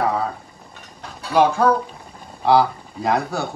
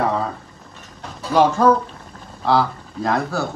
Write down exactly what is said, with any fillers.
老抽啊，颜色。